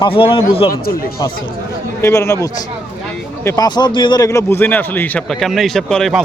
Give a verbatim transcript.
পাঁচ হাজার মানে বুঝলাম পাঁচ হাজার এবারে না বুঝছি এই পাঁচ হাজার দুই হাজার এগুলো বুঝি না আসলে হিসাবটা কেমনে হিসাব করে পাঁচ